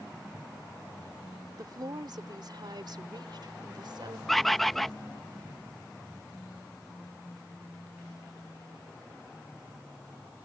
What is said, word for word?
The floors of these hives reached from the south.